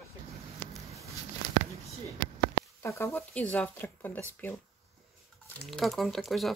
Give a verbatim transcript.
Так, а вот и завтрак подоспел. Как вам такой завтрак?